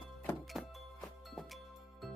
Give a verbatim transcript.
(no speech)